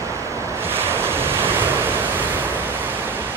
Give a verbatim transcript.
(no speech)